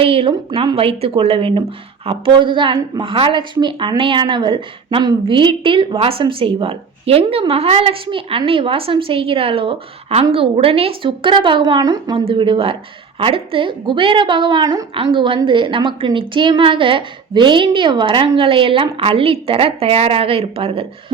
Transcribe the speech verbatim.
அறையிலும் நாம் வைத்து கொள்ள வேண்டும். அப்போதுதான் மகாலட்சுமி அன்னையானவள் நம் வீட்டில் வாசம் செய்வாள். எங்கு மகாலட்சுமி அன்னை வாசம் செய்கிறாளோ அங்கு உடனே சுக்கிர பகவானும் வந்து விடுவார். அடுத்து குபேர பகவானும் அங்கு வந்து நமக்கு நிச்சயமாக வேண்டிய வரங்களை எல்லாம் அள்ளித்தர தயாராக இருப்பார்கள்.